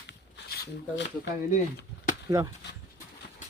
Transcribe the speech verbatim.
চিন্তা করছো ফ্যামিলি।